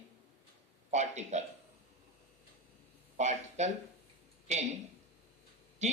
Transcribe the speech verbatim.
particle. Particle in